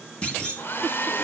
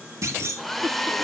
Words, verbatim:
(no speech)